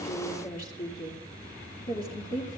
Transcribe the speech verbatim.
to finish speaking. It was complete